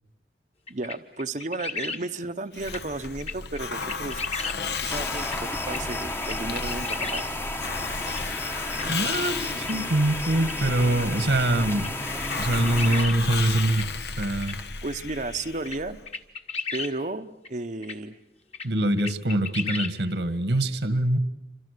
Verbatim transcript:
Ya, pues se llevan a, eh, me se dan tiene reconocimiento, pero después, pues, tú sabes que en Spotify se- el dinero no entra para nada. Ah, sí, cool, cool, pero, o sea, o sea, no, no, no sabes decirme, o sea, Pues mira, sí lo haría, pero eh, de- lo dirías como lo quitan en el centro de yo sí salvé el mundo.